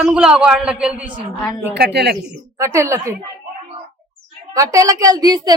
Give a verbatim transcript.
కూడా వాళ్ళకి వెళ్ళి తీసిండు కట్టెలకి కట్టెలకి కట్టెలకి వెళ్ళి తీస్తే